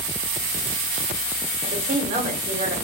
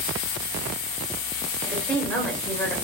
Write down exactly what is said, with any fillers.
At the same moment, he heard a